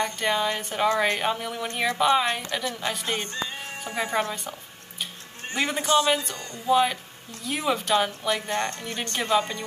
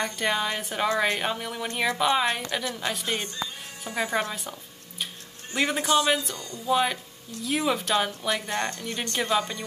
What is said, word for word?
Back down, I said, alright, I'm the only one here, bye. I didn't, I stayed. So I'm kind of proud of myself. Leave in the comments what you have done like that and you didn't give up and you